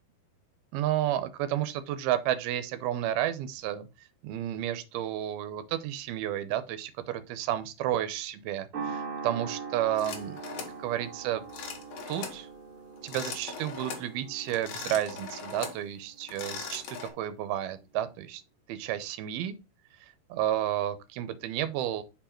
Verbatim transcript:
Но к потому что тут же, опять же, есть огромная разница, м, между вот этой семьей, да, то есть, которую ты сам строишь себе. Потому что, м, как говорится, тут тебя зачастую будут любить, э, без разницы, да, то есть, э, зачастую такое бывает, да, то есть ты часть семьи, э, каким бы ты ни был.